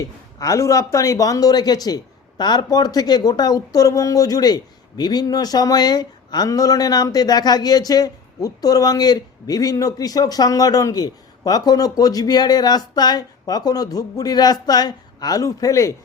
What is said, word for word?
আলু রপ্তানি বন্ধ রেখেছে। তারপর থেকে গোটা উত্তরবঙ্গ জুড়ে বিভিন্ন সময়ে আন্দোলনে নামতে দেখা গিয়েছে উত্তরবঙ্গের বিভিন্ন কৃষক সংগঠনকে। কখনো কোচবিহারের রাস্তায়, কখনো ধূপগুড়ির রাস্তায় আলু ফেলে